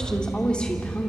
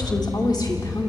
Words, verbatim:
Questions always feel hungry.